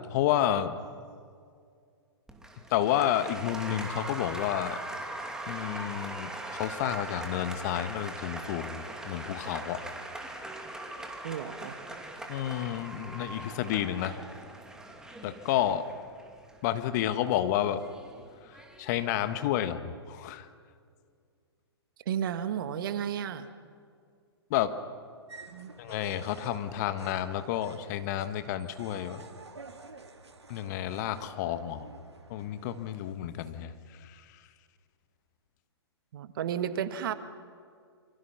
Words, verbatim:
เพราะว่าแต่ว่าอีกมุมหนึ่งเขาก็บอกว่าเขาสร้างมาจากเนินทรายเลยสูงสูงเหมือนภูเขาอ่ะในอีกทฤษฎีหนึ่งนะแต่ก็บางทฤษฎีเขาก็บอกว่าแบบใช้น้ำช่วยเหรอใช้น้ำหรอยังไงอ่ะแบบยังไงเขาทำทางน้ำแล้วก็ใช้น้ำในการช่วยยังไงลากคลองเหรอตรงนี้ก็ไม่รู้เหมือนกันแฮะตอนนี้นึกเป็นภาพ